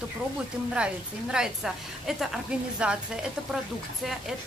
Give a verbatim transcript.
кто пробует, им нравится. Им нравится эта организация, эта продукция, это